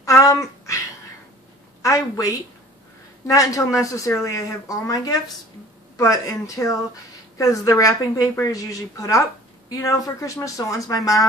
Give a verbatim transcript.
Um, I wait, not until necessarily I have all my gifts, but until, because the wrapping paper is usually put up, you know, for Christmas, so once my mom